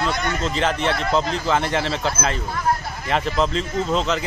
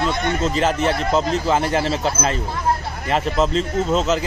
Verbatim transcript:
पुल को गिरा दिया कि पब्लिक को आने जाने में कठिनाई हो। यहाँ से पब्लिक उब होकर के